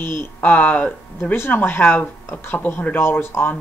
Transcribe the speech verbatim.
uh, the reason I'm gonna have a couple hundred dollars on